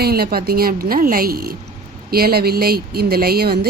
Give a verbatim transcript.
லைனில் பார்த்தீங்க அப்படின்னா லை ஏலவில்லை இந்த லையை வந்து